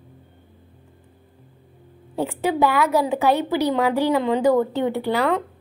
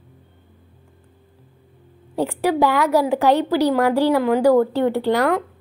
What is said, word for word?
Next back அந்த கைப்பிடி மாதிரி நம்ம வந்து ஒட்டி விட்டுக்கலாம்.